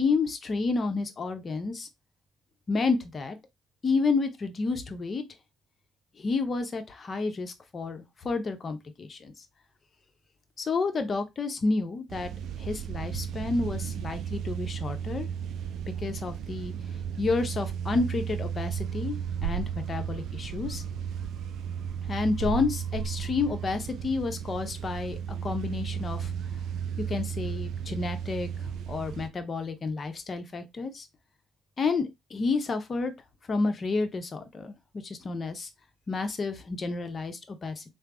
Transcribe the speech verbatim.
Extreme strain on his organs meant that even with reduced weight, he was at high risk for further complications. So the doctors knew that his lifespan was likely to be shorter because of the years of untreated obesity and metabolic issues. And John's extreme obesity was caused by a combination of, you can say, genetic or metabolic and lifestyle factors. And he suffered from a rare disorder, which is known as massive generalized obesity.